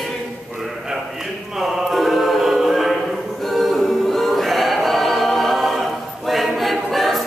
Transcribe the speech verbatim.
We're happy in mind.